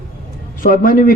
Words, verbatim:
स्वाभिमानी